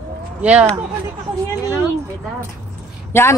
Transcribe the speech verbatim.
Yeah. Yan.